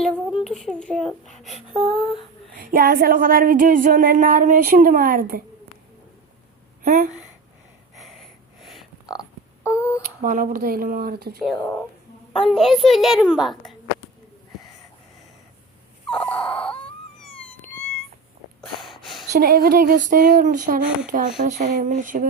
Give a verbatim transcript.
Telefonu düşüreceğim. Ha. Ya sen o kadar video izliyorsun, elini ağrımıyor, şimdi mi ağrıdı? He? Bana burada elim ağrıdı diyor. Anneye söylerim bak. Şimdi evi de gösteriyorum dışarıdan bitiyor arkadaşlar, evimin içi böyle.